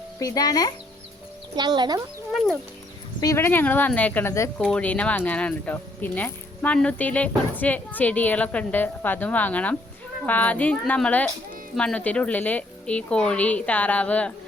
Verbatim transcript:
അപ്പം ഇതാണ് ഞങ്ങളുടെ മണ്ണുത്തി. അപ്പം ഇവിടെ ഞങ്ങൾ വന്നേക്കണത് കോഴീനെ വാങ്ങാനാണ് കേട്ടോ. പിന്നെ മണ്ണുത്തിയിൽ കുറച്ച് ചെടികളൊക്കെ ഉണ്ട്, അപ്പം അതും വാങ്ങണം. അപ്പം ആദ്യം നമ്മൾ മണ്ണുത്തിയുടെ ഉള്ളിൽ ഈ കോഴി, താറാവ്